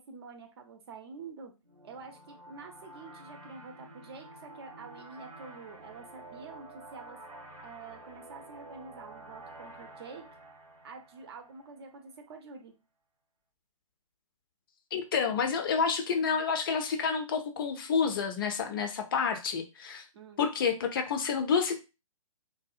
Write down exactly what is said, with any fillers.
Simone acabou saindo, eu acho que na seguinte já queriam voltar pro Jake, só que a Winnie e a Tolu, elas sabiam que se elas uh, começassem a organizar um voto contra o Jake, a Ju, alguma coisa ia acontecer com a Julie. Então, mas eu, eu acho que não, eu acho que elas ficaram um pouco confusas nessa, nessa parte. Hum. Por quê? Porque aconteceram duas